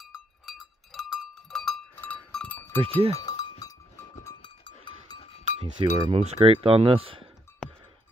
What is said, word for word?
Right here. You can see where a moose scraped on this.